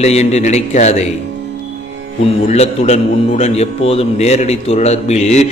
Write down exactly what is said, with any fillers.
என்று நினைக்காதே. உன் உள்ளத்துடன் உன்னுடன் எப்போதும் நேரடி தொடர்பில்